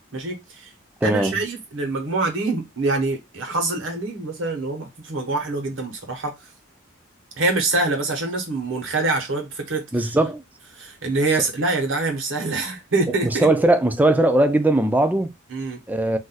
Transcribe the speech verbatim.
ماشي. انا تمام. شايف ان المجموعه دي يعني حظ الاهلي مثلا ان هو محطوط في مجموعه حلوه جدا بصراحه. هي مش سهله بس عشان الناس منخدعه شويه بفكره بالظبط. ان هي س... لا يا جدعان هي مش سهله. مستوى الفرق مستوى الفرق قريب جدا من بعضه. امم. آه،